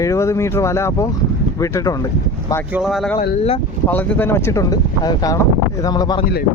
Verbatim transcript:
എഴുപത് മീറ്റർ വല അപ്പോൾ വിട്ടിട്ടുണ്ട്. ബാക്കിയുള്ള വലകളെല്ലാം വള്ളത്തിൽ തന്നെ വെച്ചിട്ടുണ്ട്. അത് കാരണം നമ്മൾ പറഞ്ഞില്ലേ